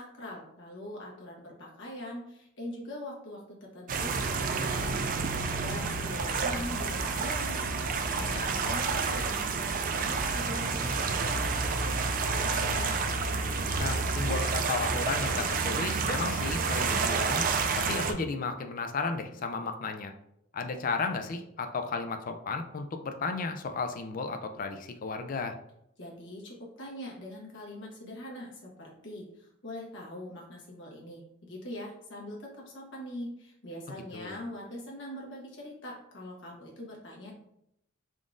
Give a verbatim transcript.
akrab, lalu aturan berpakaian, dan juga waktu-waktu tertentu Nah, simbol kata aturan yang tertulis memang sih sering digunakan, tapi aku jadi makin penasaran deh sama maknanya. Ada cara nggak sih atau kalimat sopan untuk bertanya soal simbol atau tradisi keluarga? Jadi cukup tanya dengan kalimat sederhana seperti boleh tahu makna simbol ini. Begitu ya, sambil tetap sopan nih. Oh gitu. Biasanya warga senang berbagi cerita kalau kamu itu bertanya